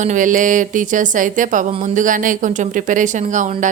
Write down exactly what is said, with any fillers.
వెళ్ళే టీచర్స్ అయితే పాపం ముందుగానే కొంచెం ప్రిపరేషన్గా ఉండాలి.